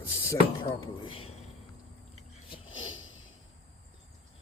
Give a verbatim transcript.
set properly.